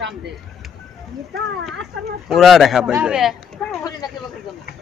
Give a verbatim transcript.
पूरा দেখা পাইবে।